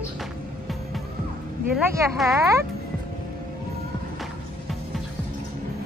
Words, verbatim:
Do you like your hat?